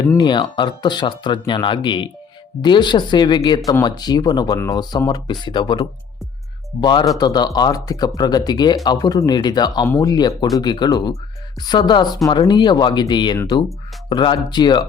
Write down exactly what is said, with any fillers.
ಗಣ್ಯ ಅರ್ಥಶಾಸ್ತ್ರಜ್ಞನಾಗಿ ದೇಶ ಸೇವೆಗೆ ತಮ್ಮ ಜೀವನವನ್ನು ಸಮರ್ಪಿಸಿದವರು. ಭಾರತದ ಆರ್ಥಿಕ ಪ್ರಗತಿಗೆ ಅವರು ನೀಡಿದ ಅಮೂಲ್ಯ ಕೊಡುಗೆಗಳು ಸದಾ ಸ್ಮರಣೀಯವಾಗಿದೆ ಎಂದು ರಾಜ್ಯ